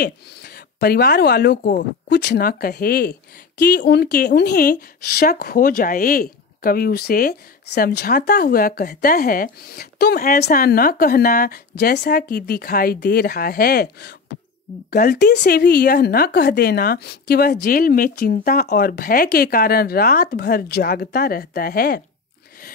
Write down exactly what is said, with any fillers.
परिवार वालों को कुछ न कहे कि उनके उन्हें शक हो जाए। कवि उसे समझाता हुआ कहता है, तुम ऐसा न कहना जैसा कि दिखाई दे रहा है। गलती से भी यह न कह देना कि वह जेल में चिंता और भय के कारण रात भर जागता रहता है।